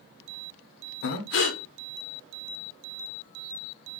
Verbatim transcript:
Huh?